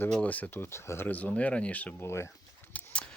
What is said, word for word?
Дивилося, тут гризуни раніше були.